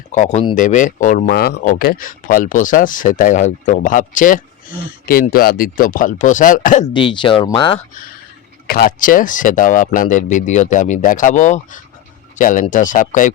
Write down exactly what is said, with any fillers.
কখন দেবে ওর মা ওকে ফল প্রসাদ, সেটাই হয়তো ভাবছে। কিন্তু আদিত্য ফল প্রসাদ দিয়েছে ওর মা, খাচ্ছে, সেটাও আপনাদের ভিডিওতে আমি দেখাবো। চ্যানেলটা সাবস্ক্রাইব